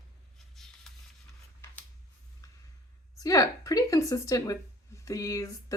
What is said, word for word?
So yeah, pretty consistent with these, the